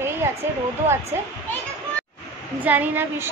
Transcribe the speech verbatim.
এই আছে, রোদও আছে, জানি না বৃষ্টি